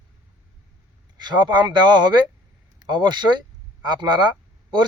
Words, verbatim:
সব আম দেওয়া হবে। অবশ্যই আপনারা